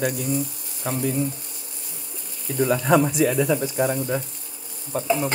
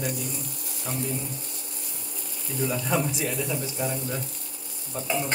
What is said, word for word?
daging kambing Idul Adha masih ada sampai sekarang, udah empat puluh lima